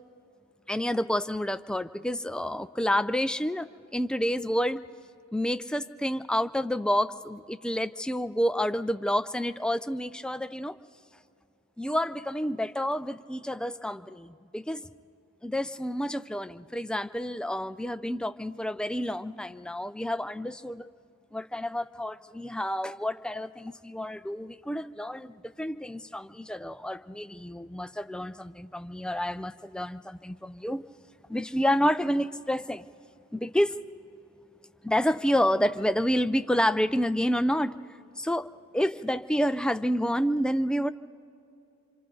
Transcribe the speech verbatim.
any other person would have thought, because uh, collaboration in today's world makes us think out of the box. It lets you go out of the blocks, and it also makes sure that you know you are becoming better with each other's company, because there's so much of learning. For example, uh, we have been talking for a very long time now. We have understood what kind of a thoughts we have, what kind of things we want to do. We could have learned different things from each other, or maybe you must have learned something from me, or I must have learned something from you, which we are not even expressing, because there's a fear that whether we'll be collaborating again or not. So if that fear has been gone, then we would